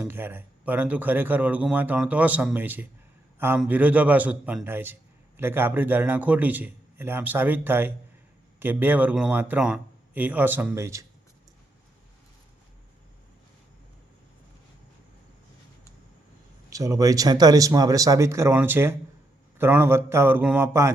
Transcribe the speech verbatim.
સંખ્યા રહે, પરંતુ ખરેખર વર્ગમૂળમાં ત્રણ તો અસમય છે, આમ વિરોધાભાસ ઉત્પન્ન થાય છે, એટલે કે આપણી ધારણા ખોટી છે. એટલે આમ સાબિત થાય કે બે વર્ગમૂળમાં ત્રણ એ અસમય છે. ચલો ભાઈ, છેતાલીસમાં આપણે સાબિત કરવાનું છે ત્રણ વત્તા વર્ગમૂળમાં પાંચ